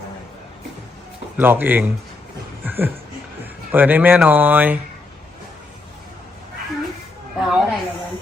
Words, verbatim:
หลอกเองเปิดให้แม่หน่อยเอาอะไรละวัน